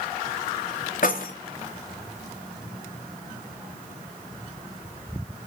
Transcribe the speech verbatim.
(no speech)